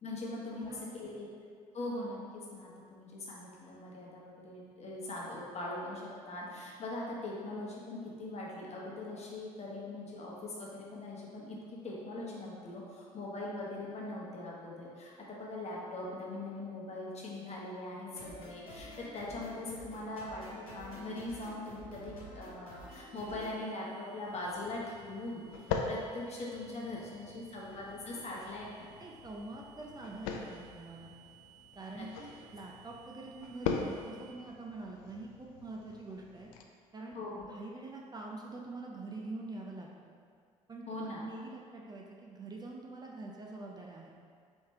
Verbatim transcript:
म्हणजे मग तुम्ही कसं केली? हो, हो. नक्कीच ना. आता तुम्ही जे सांगितलं मर्यादा वगैरे अ, साध पाळू पण शकतात. बघा आता टेक्नॉलॉजी पण किती वाढली. अगोदर अशी करिअर म्हणजे ऑफिस वगैरे पण राहायची, पण इतकी टेक्नॉलॉजी नव्हती हो. मोबाईल वगैरे पण नव्हते अगोदर. आता बघा लॅपटॉप, नवीन-नवीन मोबाईलचे निघालेले आहेत सगळे. तर त्याच्यामध्ये असं तुम्हाला वाटतं का घरी जाऊन तुम्ही कधी अ, मोबाईल आणि लॅपटॉपला बाजूला ठेवून प्रत्यक्ष तुमच्या घरच्यांशी संवाद असा साधलाय का? नाही, संवाद तर साधायला पाहिजे तुम्हाला. कारण की नक्कीच. लॅपटॉप वगैरे तुम्ही घरी आणा. जसं तुम्ही आता म्हणालात ना, ही खूप महत्त्वाची गोष्ट आहे. कारण हो, काही वेळेला कामसुद्धा तुम्हाला घरी घेऊन यावं लागतं. पण हो तुम्हाला ना. नेहमी लक्षात ठेवायचं, की घरी जाऊन तुम्हाला घरच्या जबाबदाऱ्या आहेत.